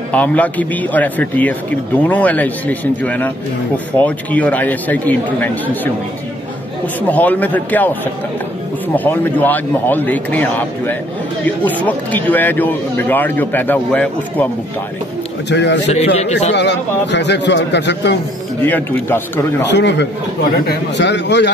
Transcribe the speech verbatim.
आमला की भी और एफ ए टी एफ की दोनों लेजिस्लेशन जो है ना वो फौज की और आई एस आई की इंटरवेंशन से हुई थी। उस माहौल में फिर क्या हो सकता था? उस माहौल में जो आज माहौल देख रहे हैं आप जो है ये उस वक्त की जो है जो बिगाड़ जो पैदा हुआ है उसको हम भुगता रहे हैं। अच्छा यार सर, एक सवाल कैसे एक सवाल कर सकता हूँ जी? यार तू दस करो जनाब। सुनो फिर सर।